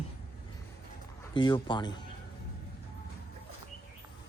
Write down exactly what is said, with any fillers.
ਪੀਓ ਪਾਣੀ।